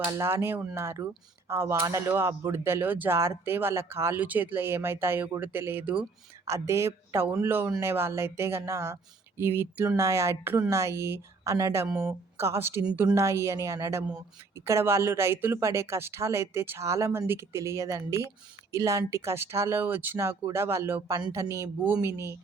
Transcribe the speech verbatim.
అలానే ఉన్నారు. ఆ వానలో, ఆ బురదలో జారితే వాళ్ళ కాళ్ళు చేతులు ఏమైతాయో కూడా తెలియదు. అదే టౌన్‌లో ఉండే వాళ్ళైతే గన ఇవి ఇట్లున్నాయి, అట్లున్నాయి అనడము, కాస్ట్ ఇంతున్నాయి అని అనడము. ఇక్కడ వాళ్ళు రైతులు పడే కష్టాలైతే చాలామందికి తెలియదండి. ఇలాంటి కష్టాలు వచ్చినా కూడా వాళ్ళు పంటని, భూమిని